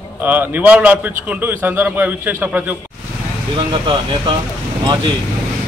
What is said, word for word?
నివాళులు అర్పించుకుంటూ ఈ సందర్భంగా విచ్చేసిన ప్రతి ఒక్క దివంగత నేత మాజీ